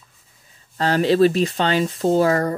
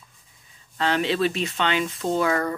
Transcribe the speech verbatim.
Um, it would be fine for